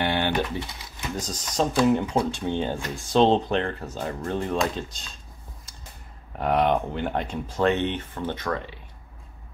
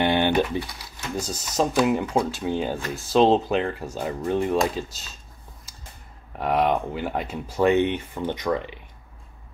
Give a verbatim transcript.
And this is something important to me as a solo player because I really like it uh, when I can play from the tray.